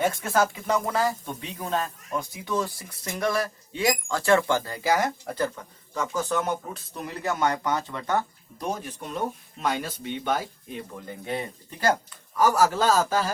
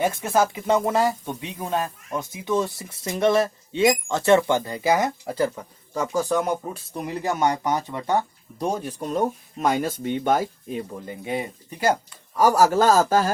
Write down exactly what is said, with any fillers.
X के साथ कितना गुना है तो बी गुना है, और सी तो सिंगल है, ये अचर पद है। क्या है? अचर पद। तो आपका सम ऑफ रूट्स तो मिल गया माइ पांच बटा दो, जिसको हम लोग माइनस बी बाई ए बोलेंगे। ठीक है। अब अगला आता है